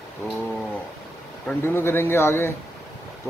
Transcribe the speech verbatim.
तो कंटिन्यू करेंगे आगे।